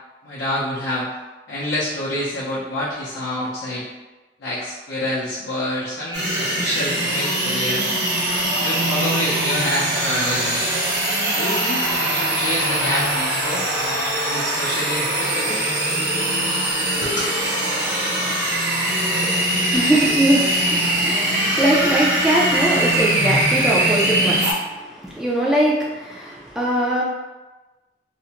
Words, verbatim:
My dog would have endless stories about what he saw outside, like squirrels, birds, and official beautiful areas. He would probably even ask for advice. Do you think we should change the cat next door? Is it socially acceptable? Yes. Like my cat, no, it's exactly the opposite one. You know, like uh,